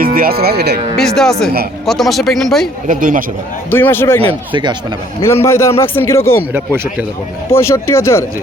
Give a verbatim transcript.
বীজ দেওয়া আছে ভাই, এটাই বীজ দেওয়া আছে। কত মাসে প্রেগনেন্ট ভাই? এটা দুই মাসের ভাই। দুই মাসে প্রেগনেন্ট থেকে আসবে না ভাই। মিলন ভাই দাম রাখছেন কিরকম? এটা পঁয়ষট্টি হাজার পড়বে। পঁয়ষট্টি হাজার।